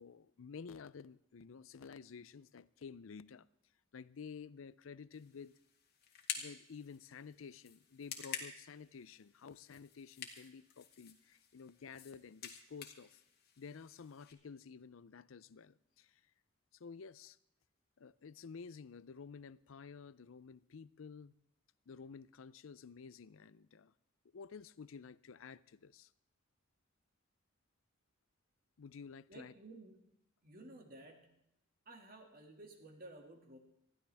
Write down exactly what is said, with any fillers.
or many other, you know, civilizations that came later. Like they were credited with with even sanitation. They brought out sanitation, how sanitation can be properly, you know, gathered and disposed of. There are some articles even on that as well. So yes, uh, it's amazing. Uh, the Roman Empire, the Roman people, the Roman culture is amazing. And uh, what else would you like to add to this? Would you like to Like add? you, you know that I have always wondered about Rome.